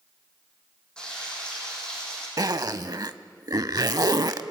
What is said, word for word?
(no speech)